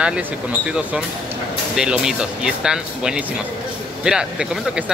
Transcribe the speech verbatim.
y conocidos son de lomitos y están buenísimos. Mira, te comento que están